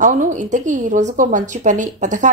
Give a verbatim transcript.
అవును, ఇంతకీ ఈ రోజుకో మంచి పని పథకాన్ని